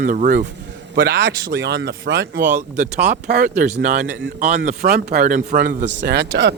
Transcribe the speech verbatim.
on the roof. But actually on the front, well, the top part, there's none. And on the front part in front of the Santa,